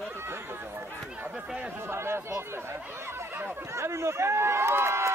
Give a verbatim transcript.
Vabbè, stai a giocare a posto, eh?